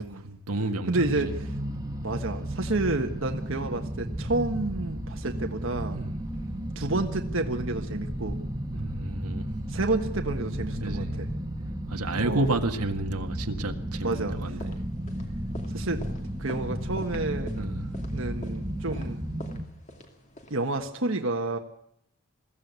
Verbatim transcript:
너무 명작. 근데 이제 맞아. 사실 난 그 영화 봤을 때 처음 봤을 때보다 음. 두 번째 때 보는 게 더 재밌고 음. 세 번째 때 보는 게 더 재밌었던 그치. 것 같아. 맞아. 알고 어. 봐도 재밌는 영화가 진짜 재밌는 맞아. 영화인데 사실 그 영화가 처음에는 음. 좀 영화 스토리가